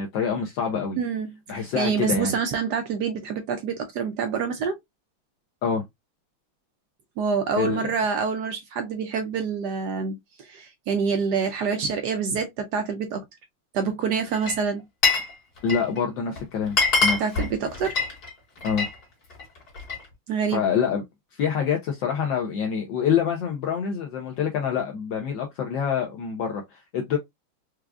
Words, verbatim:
بطريقة مش صعبة أوي، إمم، باحسّها يعني كده بسبوسة يعني. مثلًا بتاعة البيت بتحب بتاعة البيت أكتر من بتاعة برّه مثلًا؟ آه. واو! أول ال مرّة أول مرّة أشوف حد بيحب ال يعني ال الحلويات الشرقية بالذات بتاعة البيت أكتر، طَب الكنافة مثلًا؟ لأ برضه نفْس الكلام، بتاعة كنافة. البيت أكتر؟ آه. غريبة. فلأ، في حاجات الصراحة أنا يعني وإلا مثلًا البراونيز زي ما قُلت لِك أنا لأ، باميل أكتر ليها من برّه، الد